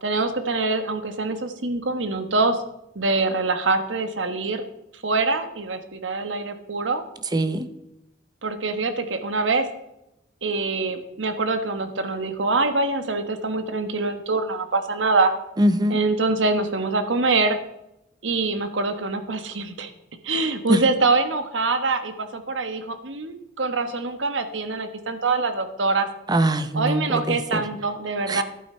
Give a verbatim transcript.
tenemos que tener, aunque sean esos cinco minutos de relajarte, de salir fuera y respirar el aire puro. Sí. Porque fíjate que una vez, eh, me acuerdo que un doctor nos dijo, ay, váyanse, ahorita está muy tranquilo el turno, no pasa nada. Uh-huh. Entonces nos fuimos a comer y me acuerdo que una paciente, o sea, estaba enojada y pasó por ahí y dijo, mmm, con razón nunca me atienden, aquí están todas las doctoras. Ay, Hoy no me enojé tanto, de verdad.